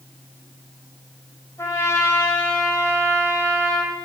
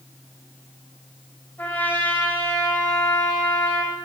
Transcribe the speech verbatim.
(no speech)